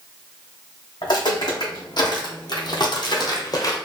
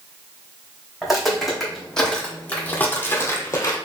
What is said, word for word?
(no speech)